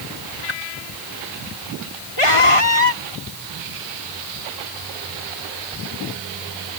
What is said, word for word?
(no speech)